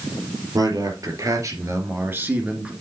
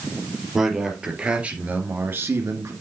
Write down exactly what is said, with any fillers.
Right after catching them, our seamen